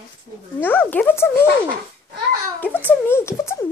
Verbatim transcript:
No, give it to me. Give it to me. Give it to me.